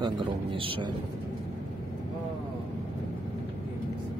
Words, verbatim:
огромнейшая.